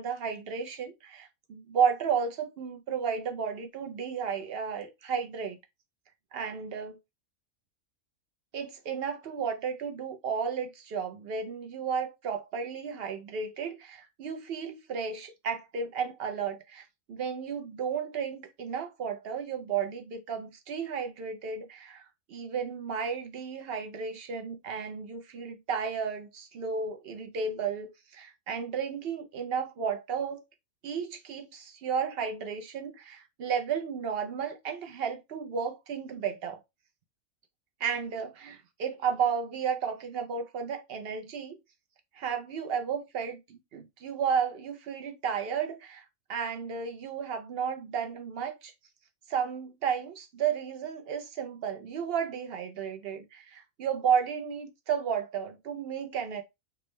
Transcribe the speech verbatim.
the hydration. Water also mm, provide the body to dehydrate, and uh, it's enough to water to do all its job. When you are properly hydrated, you feel fresh, active, and alert. When you don't drink enough water, your body becomes dehydrated, even mild dehydration, and you feel tired, slow, irritable. And drinking enough water each keeps your hydration level normal and help to work think better. And uh, if about we are talking about for the energy, have you ever felt you are you feel tired and uh, you have not done much? Sometimes the reason is simple: you are dehydrated. Your body needs the water to make energy.